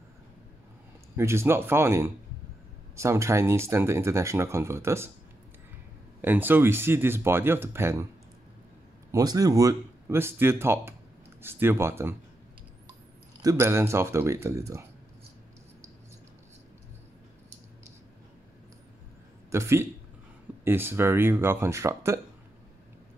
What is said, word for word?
which is not found in some Chinese standard international converters. And so we see this body of the pen, mostly wood with steel top, steel bottom, to balance off the weight a little. The feet is very well constructed,